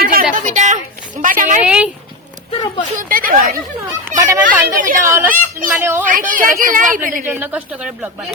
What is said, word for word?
বান্ধবীটা but আমার শুনতে দে ভাই বাট আমার বান্ধবীটা অলস মানে ও আপনাদের জন্য কষ্ট করে ব্লগ বানায়